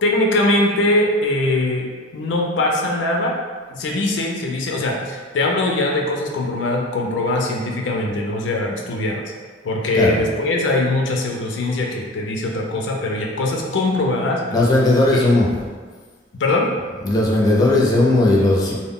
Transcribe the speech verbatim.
técnicamente eh, no pasa nada. Se dice, se dice, o sea, te hablo ya de cosas comprobadas, comprobadas científicamente, ¿no? O sea, estudiadas. Porque Claro. después hay mucha pseudociencia que te dice otra cosa, pero ya cosas comprobadas. Los vendedores de humo. ¿Perdón? Los vendedores de humo y los